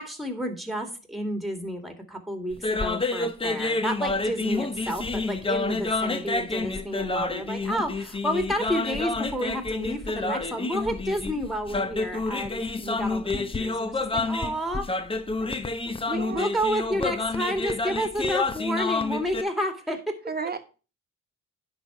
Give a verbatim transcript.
Actually, we're just in Disney like a couple weeks ago for a fair. Not like Disney itself, but like in the vicinity of Disney and while they're like, oh, well, we've got a few days before we have to leave for the next one. We'll hit Disney while we're here. And we got all we, we'll go with you next time. Just give us enough warning. We'll make it happen. All right.